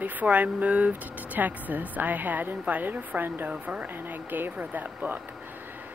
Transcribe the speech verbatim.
Before I moved to Texas, I had invited a friend over and I gave her that book.